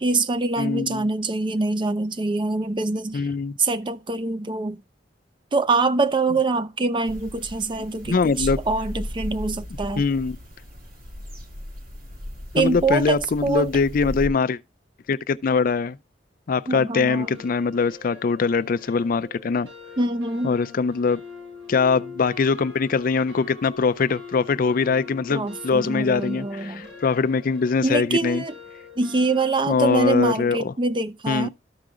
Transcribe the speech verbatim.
कि इस वाली लाइन में हम्म। जाना चाहिए नहीं जाना चाहिए, अगर मैं बिजनेस हम्म। सेटअप करूँ तो। तो आप बताओ अगर आपके माइंड में कुछ ऐसा है तो, कि हाँ कुछ मतलब। और डिफरेंट हो सकता है। हम्म। हाँ मतलब इम्पोर्ट पहले आपको मतलब एक्सपोर्ट। देखिए मतलब ये मार्केट कितना बड़ा है, आपका टैम हाँ। कितना है, मतलब इसका टोटल एड्रेसेबल मार्केट है ना। हम्म हम्म। और इसका मतलब क्या बाकी जो कंपनी कर रही है उनको कितना प्रॉफिट प्रॉफिट हो भी रहा है कि मतलब प्रॉफिट लॉस में ही हो जा रहा रही है, हो रहा है। प्रॉफिट मेकिंग बिजनेस है कि लेकिन नहीं। ये वाला तो मैंने और मार्केट में देखा है, हम्म।